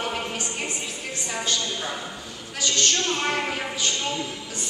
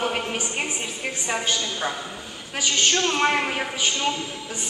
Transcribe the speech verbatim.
від міських, сільських, селищних рад. Значить, що ми маємо, я почну з